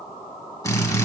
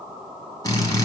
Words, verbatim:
(no speech)